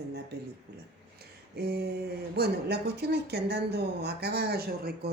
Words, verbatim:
en la película. Eh, bueno, la cuestión es que andando a caballo, recorriendo